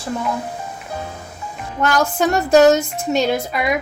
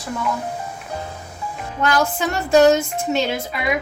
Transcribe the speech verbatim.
them all. While some of those tomatoes are